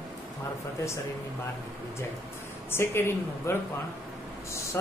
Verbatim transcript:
મારફતે શરીરની બહાર નીકળી જાય. સેકેરિનનું ગળપણ